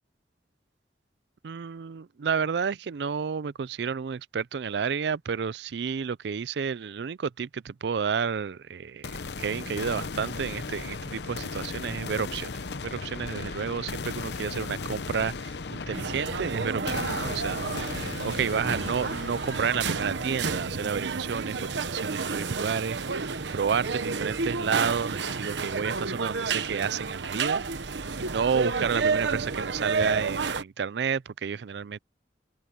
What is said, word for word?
Mm, la verdad es que no me considero un experto en el área, pero sí lo que hice, el único tip que te puedo dar, eh, Kevin, que ayuda bastante en este, en este tipo de situaciones es ver opciones. Ver opciones, desde luego, siempre que uno quiere hacer una compra inteligente, es ver opciones. O sea, ok, vas a no, no comprar en la primera tienda, hacer averiguaciones, cotizaciones en varios lugares, probarte en diferentes lados, decir, ok, voy a esta zona donde sé que hacen envío y no buscar a la primera empresa que me salga en internet, porque ellos generalmente